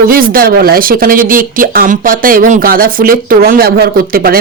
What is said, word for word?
প্রবেশদ্বার বলা হয় সেখানে যদি একটি আম পাতা এবং গাঁদা ফুলের তোরণ ব্যবহার করতে পারেন